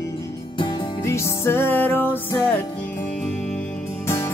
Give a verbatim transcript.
Když se rozední